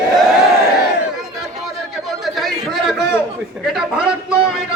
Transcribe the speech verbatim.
আমাদেরকে বলতে চাই, শুনে রাখো, এটা ভারত নয়।